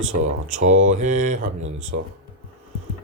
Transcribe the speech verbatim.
저해하면서